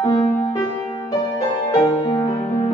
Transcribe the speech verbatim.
(no speech)